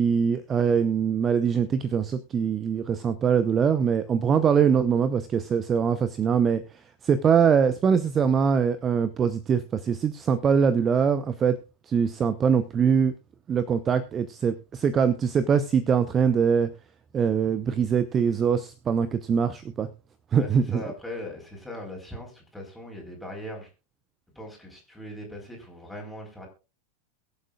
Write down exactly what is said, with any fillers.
a une maladie génétique qui fait en sorte qu'il ne ressent pas la douleur. Mais on pourra en parler un autre moment parce que c'est vraiment fascinant. Mais ce n'est pas, pas nécessairement un positif parce que si tu ne sens pas la douleur, en fait, tu ne sens pas non plus le contact et tu sais, c'est comme, tu ne sais pas si tu es en train de euh, briser tes os pendant que tu marches ou pas. Ouais, c'est ça. Après, c'est ça, la science, de toute façon, il y a des barrières. Je pense que si tu veux les dépasser, il faut vraiment le faire